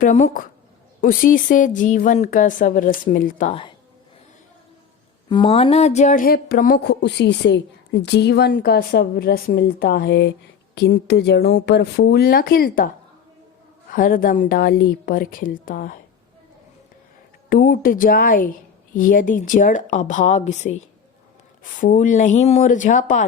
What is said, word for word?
प्रमुख, उसी से जीवन का सब रस मिलता है। माना जड़ है प्रमुख, उसी से जीवन का सब रस मिलता है। किंतु जड़ों पर फूल न खिलता, हरदम डाली पर खिलता है। टूट जाए यदि जड़ अभाग से, फूल नहीं मुरझा पाता।